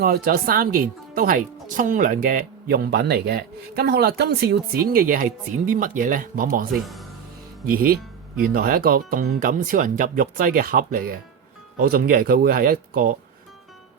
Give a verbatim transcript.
另外仲有三件都係沖涼嘅用品嚟嘅。咁好啦，今次要剪嘅嘢係剪啲乜嘢呢？望一望先。咦，原來係一個動感超人入浴劑嘅盒嚟嘅。我仲以為佢會係一個